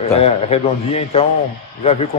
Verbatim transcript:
Tá. É redondinha, então já vi como